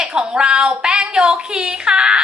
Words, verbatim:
ของเราแป้งโยคีค่ะ